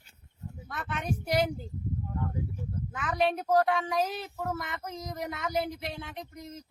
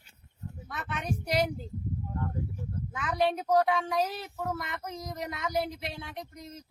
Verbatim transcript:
మా పరిస్థితి ఏంది? నార్లు ఎండిపోతా ఉన్నాయి. ఇప్పుడు మాకు ఈ నార్లు ఎండిపోయినాక ఇప్పుడు